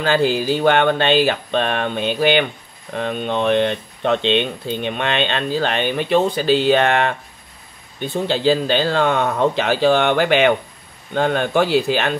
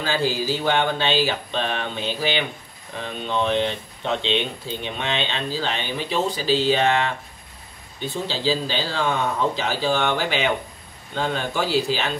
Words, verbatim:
Hôm nay thì đi qua bên đây gặp uh, mẹ của em, uh, ngồi trò chuyện. Thì ngày mai anh với lại mấy chú sẽ đi uh, đi xuống Trà Vinh để nó hỗ trợ cho bé Bèo. Nên là có gì thì anh